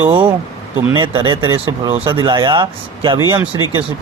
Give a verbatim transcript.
तो तुमने तरह तरह से भरोसा दिलाया कि अभी हम श्री कृष्ण